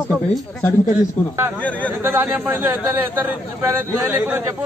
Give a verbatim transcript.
Certificate తీసుకున్నాం.